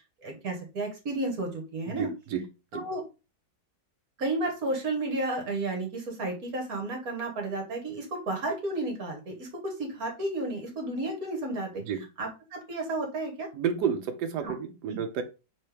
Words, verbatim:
अ, कह सकते हैं एक्सपीरियंस हो चुकी है, है जी, ना? जी, जी। तो कई बार सोशल मीडिया अ, यानी कि सोसाइटी का सामना करना पड़ जाता है कि इसको बाहर क्यों नहीं निकालते? इसको कुछ सिखाते क्यों नहीं? इसको दुनिया क्यों नहीं समझाते? जी। आपके साथ भी ऐसा होता है क्या? बिल्कुल, सबके साथ होगी, मुझे लगता है